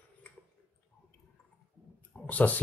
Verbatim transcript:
Sassi